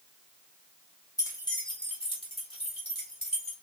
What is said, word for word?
(no speech)